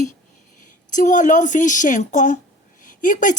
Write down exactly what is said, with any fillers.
tí wọ́n lọ fi ń ṣe nǹkan wípé